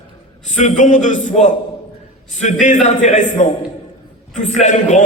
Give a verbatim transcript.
Ce don de soi, ce désintéressement, tout cela nous grandit.